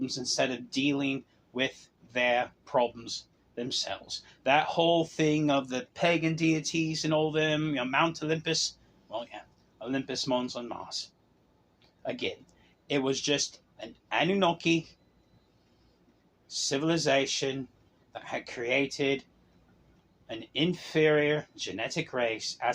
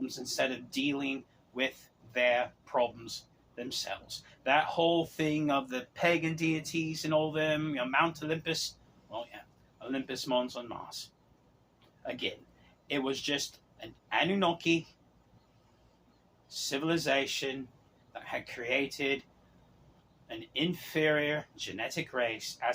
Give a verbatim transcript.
instead of dealing with their problems themselves. That whole thing of the pagan deities and all them, you know, Mount Olympus, well, yeah, Olympus Mons on Mars. Again, it was just an Anunnaki civilization that had created an inferior genetic race as